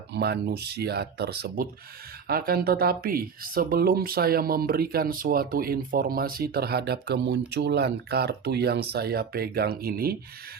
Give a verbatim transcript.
manusia tersebut. Akan tetapi, sebelum saya memberikan suatu informasi terhadap kemunculan kartu yang saya pegang ini,